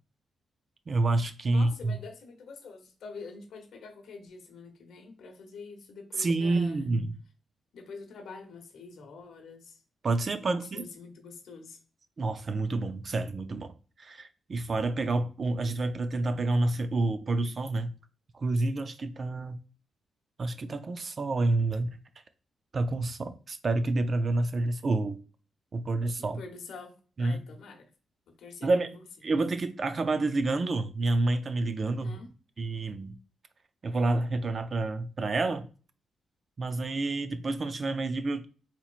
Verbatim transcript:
Eu acho que Nossa, mas deve ser muito gostoso. Talvez a gente pode pegar qualquer dia semana que vem pra fazer isso depois da sim. depois do trabalho, umas seis horas. Pode ser, pode Nossa, deve ser. ser muito gostoso. Nossa, é muito bom, sério, muito bom. E fora pegar o, o- a gente vai para tentar pegar o, nascer, o pôr do sol, né? Inclusive, acho que tá, acho que tá com sol ainda. Tá com sol. Espero que dê para ver o nascer do sol, o, o pôr do O pôr sol, do sol. Ai, né? tomara. Vou Mas, torcer por amiga, você. eu vou ter que acabar desligando. Minha mãe tá me ligando Uhum. e eu vou lá retornar para para ela. Mas aí depois, quando estiver mais livre, eu